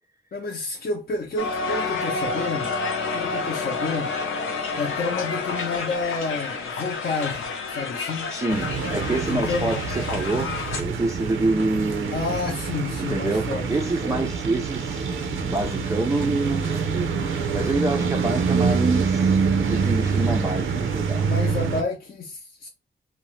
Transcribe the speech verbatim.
Não, mas que eu, pelo que eu, pelo que eu tô sabendo, pelo que eu tô sabendo, é até uma determinada voltagem, sabe assim? Sim, é que esse mais Então, forte que você falou, ele precisa de. ah, sim, sim, mais Entendeu? forte. Esses mais. Esses basicão não não precisa. Mas eu ainda acho que a bike é mais. Definitiva uma bike, na verdade. Mas a bike